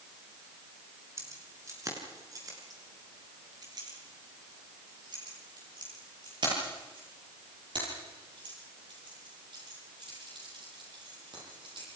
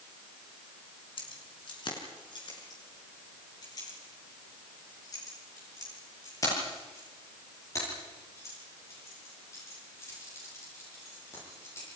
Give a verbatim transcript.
(no speech)